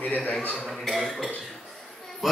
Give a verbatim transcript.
మీరే దయచేయమని వేడుకొచ్చున్నాను.